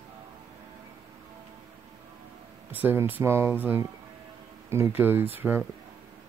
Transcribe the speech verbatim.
Seven Smiles and Nuko's